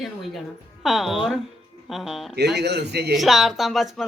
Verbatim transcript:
ਨੂੰ ਹੀ ਜਾਣਾ ਹਾਂ ਹੋਰ ਹਾਂ ਇਹ ਜੀ ਗੱਲ ਉਸਨੇ ਜੇ ਸ਼ਰਾਰਤਾਂ ਬਚਪਨ